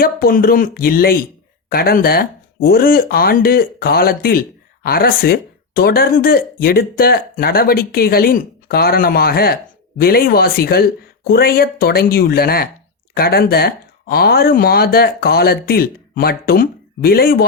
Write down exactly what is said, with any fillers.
வியப்பொன்றும் இல்லை. கடந்த ஒரு ஆண்டு காலத்தில் அரசு தொடர்ந்து எடுத்த நடவடிக்கைகளின் காரணமாக விலைவாசிகள் குறையத் தொடங்கியுள்ளன. கடந்த ஆறு மாத காலத்தில் மட்டும் விலைவா